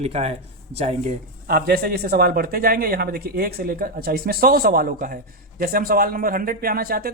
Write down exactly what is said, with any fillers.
लिखा है जाएंगे। आप जैसे जैसे सवाल बढ़ते जाएंगे यहाँ पे देखिए एक से लेकर, अच्छा इसमें सौ सवालों का है, जैसे हम सवाल नंबर हंड्रेड पे आना चाहते हैं